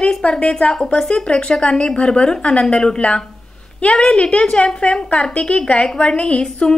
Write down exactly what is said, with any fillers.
स्पर्धेचा उपस्थित प्रेक्षकांनी भरभरून आनंद लुटला। यावेळी लिटिल चॅम्प फेम कार्तिकी गायकवाडनेही